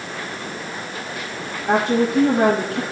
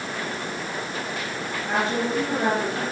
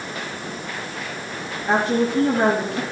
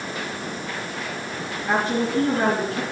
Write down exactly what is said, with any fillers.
After looking around the